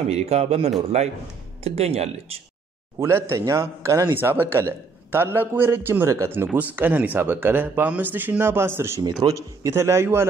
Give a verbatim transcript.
አሜሪካ በመኖር ላይ ትገኛለች። ሁለተኛ ቀነኒሳ በቀለ። ታላቁ የረጅም ርቀት ንጉስ ቀነኒሳ በቀለ በ አምስት ሺህ እና በ አስር ሺህ ሜትሮች የተለያዩ